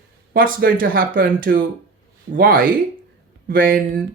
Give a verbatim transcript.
What's going to happen to y when